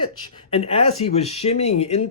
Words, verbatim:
And as he was shimmying into